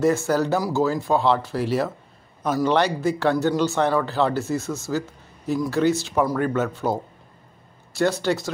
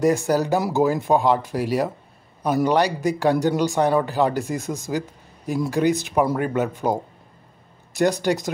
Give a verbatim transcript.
they seldom go in for heart failure, unlike the congenital cyanotic heart diseases with increased pulmonary blood flow. Chest X-ray